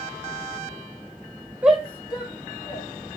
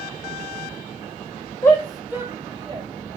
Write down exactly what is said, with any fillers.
(no speech)